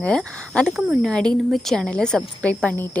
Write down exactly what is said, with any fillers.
அதுக்கு முன்னாடி நம்ம சேனலை சப்ஸ்கிரைப் பண்ணிவிட்டு